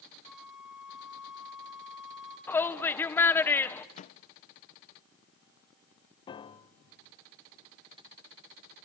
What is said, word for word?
Oh, the humanities!